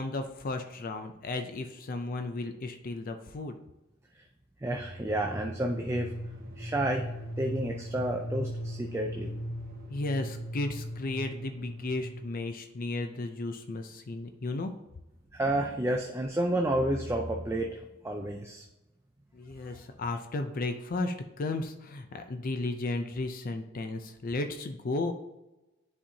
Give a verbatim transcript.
the first round as if someone will steal the food. Yeah, yeah, and some behave shy, taking extra toast secretly. Yes, kids create the biggest mess near the juice machine, you know? Ah, yes, and someone always drop a plate, always. Yes, after breakfast comes uh, the legendary sentence, let's go.